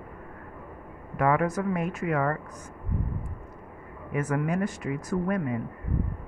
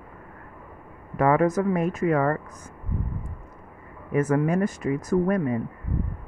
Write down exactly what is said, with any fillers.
Daughters of Matriarchs is a ministry to women